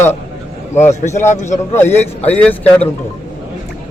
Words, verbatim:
మా special officer ఉంటారు, IAS IAS cadre ఉంటారు.